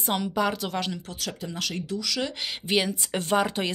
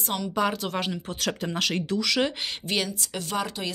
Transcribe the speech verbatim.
są bardzo ważnym podszeptem naszej duszy, więc warto je